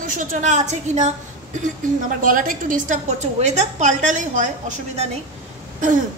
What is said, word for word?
অনুশোচনা আছে কিনা, আমার গলাটা একটু ডিস্টার্ব করছে, ওয়েদার পাল্টালেই হয়, অসুবিধা নেই।